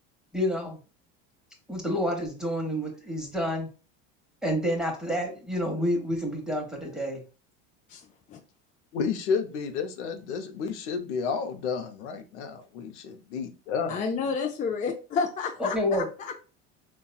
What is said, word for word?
you know, what the Lord is doing and what he's done. And then after that, you know, we, we can be done for the day. We should be. That's that. That's we should be all done right now. We should be done. I know that's for real. Okay, well,